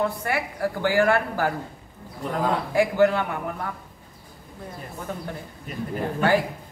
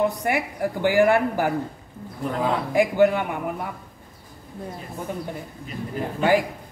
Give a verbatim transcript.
Polsek eh, Kebayoran Baru. Eh Kebayoran Lama, mohon maaf. Potong bentar ya. Baik.